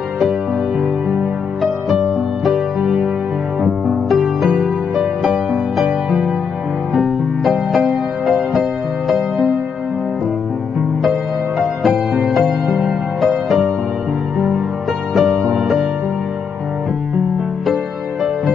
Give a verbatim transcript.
(no speech)